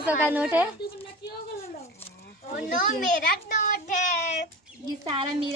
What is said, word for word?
सौ का नोट है। ओ नो, मेरा नोट है। ये सारा मेरा